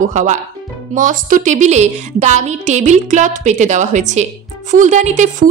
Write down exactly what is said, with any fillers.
হাওয়া। মস্ত টেবিলে দামি টেবিল ক্লথ পেতে দেওয়া হয়েছে। ফুলদানিতে ফুল